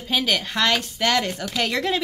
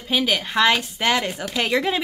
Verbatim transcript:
independent, high status, okay? You're going to be